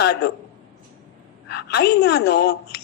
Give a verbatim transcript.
kayo. Ay na, no?